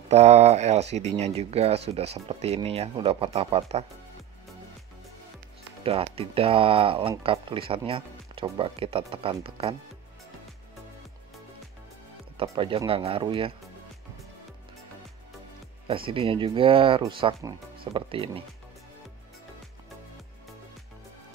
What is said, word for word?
Kita L C D-nya juga sudah seperti ini ya, udah patah-patah, sudah tidak lengkap tulisannya. Coba kita tekan-tekan, tetap aja nggak ngaruh ya. L C D-nya juga rusak nih, seperti ini.